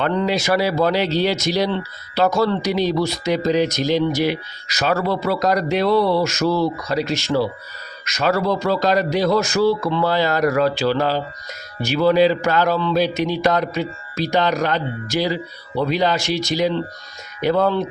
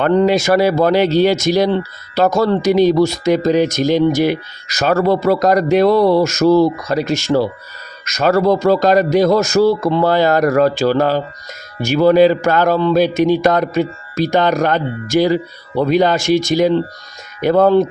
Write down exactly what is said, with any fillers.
অন্বেষণে বনে গিয়েছিলেন তখন তিনি বুঝতে পেরেছিলেন যে সর্বপ্রকার দেহ সুখ হরে কৃষ্ণ সর্বপ্রকার দেহ সুখ মায়ার রচনা। জীবনের প্রারম্ভে তিনি তার পিতার রাজ্যের অভিলাষী ছিলেন এবং